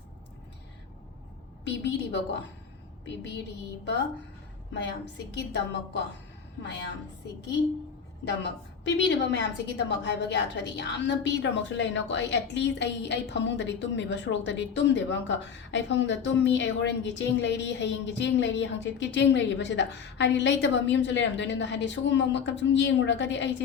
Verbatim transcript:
ꯄꯤꯕꯤꯔꯤꯕꯀꯣ ꯄꯤꯕꯤꯔꯤꯕ ꯃꯌꯥꯝꯁꯤꯒꯤꯗꯃꯛꯀꯣ ꯃꯌꯥꯝꯁꯤꯒꯤꯗꯃꯛ ꯄꯤꯕꯤꯔꯤꯕ ꯃꯌꯥꯝꯁꯤꯒꯤꯗꯃꯛ ꯍꯥꯏꯕꯒꯤ ꯑꯥꯊ꯭ꯔꯗꯤ ꯌꯥꯝꯅ ꯄꯤꯗ꯭ꯔꯃꯛꯁꯨ ꯂꯩꯅꯀꯣ ꯑꯩ ꯑꯦꯠꯂꯤꯁ ꯑꯩ ꯑꯩ ꯐꯃꯨꯡꯗꯗꯤ ꯇꯨꯝꯃꯤꯕ ꯁꯣꯔꯣꯛꯇꯗꯤ ꯇꯨꯝꯗꯦꯕ ꯑꯃꯈꯛ ꯑꯩ ꯐꯃꯨꯡꯗ ꯇꯨꯝꯃꯤ ꯑꯩ ꯍꯣꯔꯦꯟꯒꯤ ꯆꯦꯡ ꯂꯩꯔꯤ ꯍꯌꯦꯡꯒꯤ ꯆꯦꯡ ꯂꯩꯔꯤ ꯍꯪꯆꯤꯠꯀꯤ ꯆꯦꯡ ꯂꯩꯔꯤꯕꯁꯤꯗ ꯍꯥꯏꯗꯤ ꯂꯩꯇꯕ ꯃꯤ ꯑꯃꯁꯨ ꯂꯩꯔꯝꯗꯣꯏꯅꯤꯅ ꯍꯥꯏꯗꯤ ꯁꯤꯒꯨꯝꯕ ꯁꯨꯝ ꯌꯦꯡꯉꯨꯔꯒꯗꯤ ꯑꯩꯁꯦ